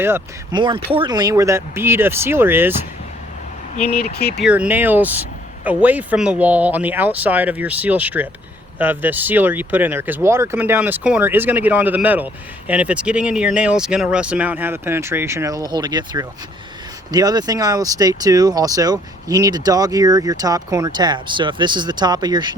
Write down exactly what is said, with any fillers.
up. More importantly, where that bead of sealer is, you need to keep your nails away from the wall on the outside of your seal strip of the sealer you put in there, because water coming down this corner is going to get onto the metal, and if it's getting into your nails, it's going to rust them out and have a penetration or a little hole to get through. The other thing I will state too, also, you need to dog ear your top corner tabs. So if this is the top of your